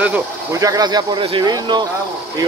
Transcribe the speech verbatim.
Eso, muchas gracias por recibirnos. Y